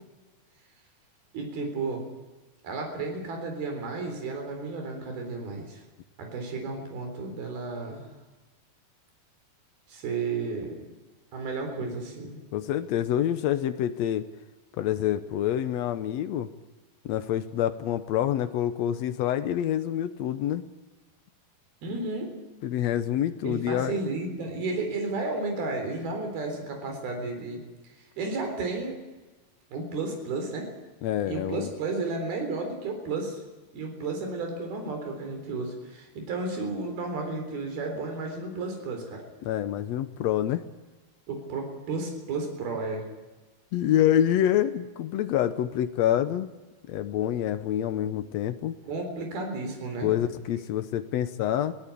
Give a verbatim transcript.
E tipo, ela aprende cada dia mais e ela vai melhorando cada dia mais. Até chegar um ponto dela ser a melhor coisa, assim. Com certeza. Hoje o ChatGPT, por exemplo, eu e meu amigo, nós foi estudar para uma prova, né? Colocou os slides e ele resumiu tudo, né? Uhum. Ele resume tudo. Ele facilita. E ele, ele vai aumentar, ele vai aumentar essa capacidade dele. Ele já tem o Plus Plus, né? É, e o Plus Plus ele é melhor do que o Plus. E o Plus é melhor do que o normal, que é o que a gente usa. Então, se o normal que a gente usa já é bom, imagina o Plus Plus, cara. É, imagina o Pro, né? O Pro, Plus Plus Pro, é. E aí é complicado, complicado. É bom e é ruim ao mesmo tempo. Complicadíssimo, né? Coisas que, se você pensar,